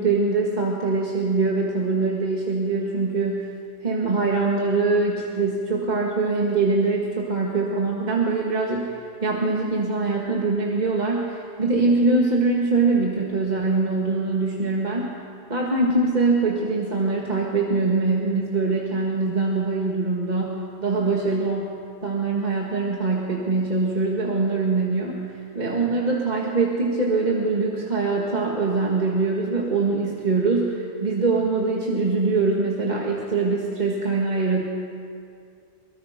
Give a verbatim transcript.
döneminde sahteleşebiliyor ve tavırları değişebiliyor. Çünkü hem hayranları, kitlesi çok artıyor, hem gelirleri çok artıyor falan filan. Böyle birazcık yapmacık insan hayatına bürünebiliyorlar. Bir de influencerların şöyle bir kötü özelliğinin olduğunu düşünüyorum ben. Zaten kimse fakir insanları takip etmiyor değil mi? Hepimiz böyle kendimizden daha iyi durumda, daha başarılı insanların hayatlarını takip etmeye çalışıyoruz ve onlar ünleniyor. Ve onları da takip ettikçe böyle bu lüks hayata özendiriliyoruz ve onu istiyoruz. Bizde olmadığı için üzülüyoruz. Mesela ekstra bir stres kaynağı yaratıyor.